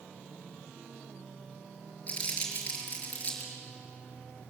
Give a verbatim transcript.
(no speech)